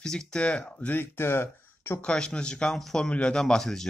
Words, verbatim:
Fizikte özellikle çok karşımıza çıkan formüllerden bahsedeceğim.